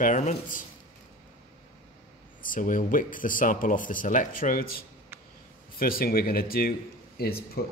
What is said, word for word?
experiment. So we'll wick the sample off this electrode. The first thing we're going to do is put